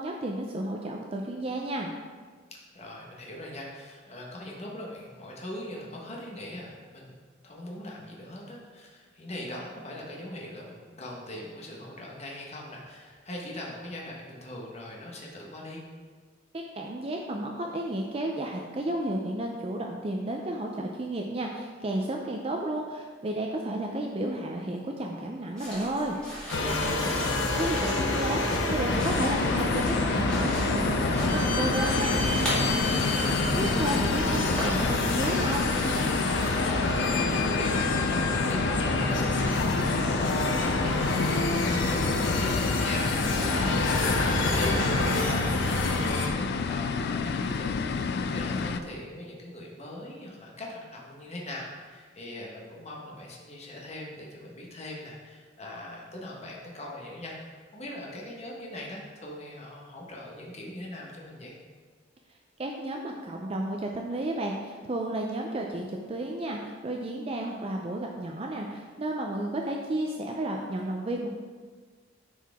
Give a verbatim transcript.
nhất tìm đến sự hỗ trợ từ chuyên gia nha. Rồi, mình hiểu rồi nha. Ờ, có những lúc đó bạn, mọi thứ như là mất hết ý nghĩa à, mình không muốn làm gì nữa hết á. Thế thì đó có phải là cái dấu hiệu là mình cần tìm một cái sự hỗ trợ ngay hay không nè? Hay chỉ là một cái giai đoạn bình thường rồi nó sẽ tự qua đi? Cái cảm giác mà mất hết ý nghĩa kéo dài là cái dấu hiệu bạn nên chủ động tìm đến cái hỗ trợ chuyên nghiệp nha, càng sớm càng tốt luôn. Vì đây có phải là cái biểu hạ hiện của trầm cảm nặng đó bạn ơi. Ví dụ như thế, thì bạn có thể là tìm đến cái hỗ trợ tư vấn nè. Tiếp theo là cái hỗ trợ tâm lý ha. Mình thân thiện với những cái người mới hoặc là cách hoạt động như thế nào thì, à, mình cũng mong là bạn sẽ chia sẻ thêm để cho mình biết thêm nè. À, tính hỏi bạn cái câu này nữa nha, hông biết là cái cái nhóm như này đó, thường thì họ hỗ trợ những kiểu như thế nào cho mình vậy? Các nhóm mà cộng đồng hỗ trợ tâm lý á bạn, thường là nhóm trò chuyện trực tuyến nha, rồi diễn đàn hoặc là buổi gặp nhỏ nè, nơi mà mọi người có thể chia sẻ với lại nhận động viên